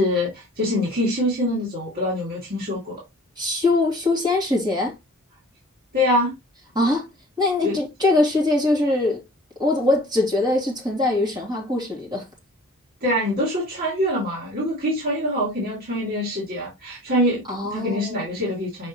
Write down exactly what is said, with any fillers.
是就是你可以修仙的那种，我不知道你有没有听说过。修修仙世界对呀，啊？那那这对，这个世界就是我我只觉得是存在于神话故事里的。对啊，你都说穿越了嘛，如果可以穿越的话，我肯定要穿越这个世界啊，穿越它肯定是哪哦，个世界都可以穿越。